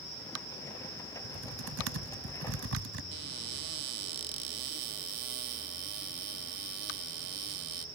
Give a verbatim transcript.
(no speech)